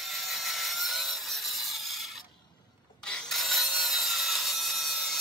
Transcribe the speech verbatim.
(no speech)